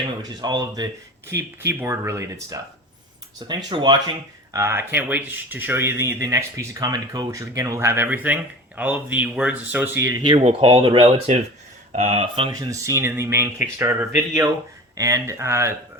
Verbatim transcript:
which is all of the key keyboard related stuff. So thanks for watching. Uh, I can't wait to, sh to show you the, the next piece of commented code, which again will have everything. All of the words associated here will call the relative uh, functions seen in the main Kickstarter video. And uh,